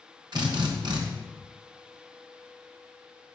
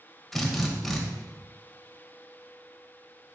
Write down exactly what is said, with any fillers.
(no speech)